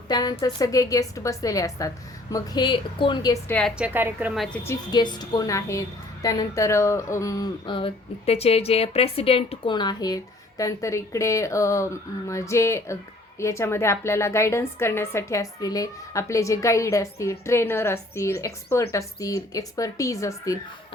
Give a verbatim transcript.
त्यानंतर सगळे गेस्ट बसलेले असतात. मग हे कोण गेस्ट आहे, आजच्या कार्यक्रमाचे चीफ गेस्ट कोण आहेत, त्यानंतर त्याचे जे प्रेसिडेंट कोण आहेत, त्यानंतर इकडे जे याच्यामध्ये आपल्याला गायडन्स करण्यासाठी असलेले आपले जे गाईड असतील, ट्रेनर असतील, एक्सपर्ट असतील, एक्सपर्टीज असतील,